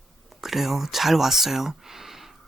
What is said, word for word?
그래요. 잘 왔어요.